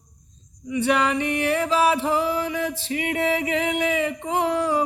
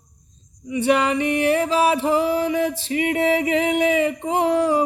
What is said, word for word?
জানিয়ে বাঁধন ছিঁড়ে গেলে কো